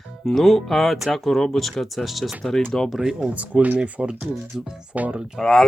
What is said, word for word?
Ну, а ця коробочка це ще старий добрий олдскульний Ford... Ford...